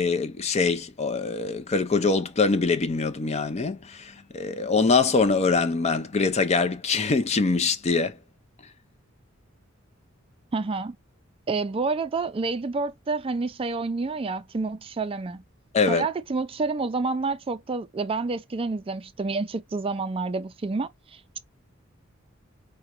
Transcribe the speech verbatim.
e, şey e, karı koca olduklarını bile bilmiyordum yani. E, ondan sonra öğrendim ben Greta Gerwig kimmiş diye. Hı hı. E, bu arada Lady Bird'de hani şey oynuyor ya, Timothée Chalamet. Evet. Herhalde Timothée Chalamet o zamanlar çok da, ben de eskiden izlemiştim yeni çıktığı zamanlarda bu filmi.